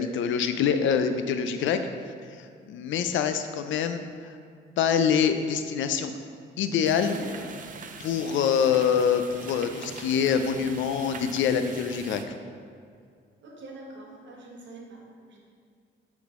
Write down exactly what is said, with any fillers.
mythologie, euh, mythologie grecque, mais ça reste quand même pas les destinations idéales pour, euh, pour euh, tout ce qui est monument dédié à la mythologie grecque.